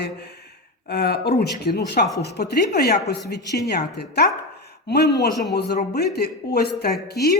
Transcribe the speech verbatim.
ручки, ну шафу ж потрібно якось відчиняти, так? Ми можемо зробити ось такі